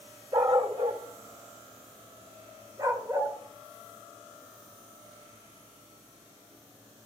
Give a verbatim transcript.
(no speech)